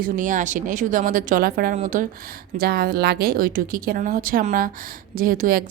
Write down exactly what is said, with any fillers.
কিছু নিয়ে আসি নাই, শুধু আমাদের চলাফেরার মতো যা লাগে ওইটুকুই। কেননা হচ্ছে আমরা যেহেতু এক